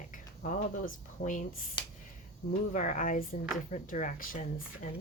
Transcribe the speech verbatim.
all those points, move our eyes in different directions, and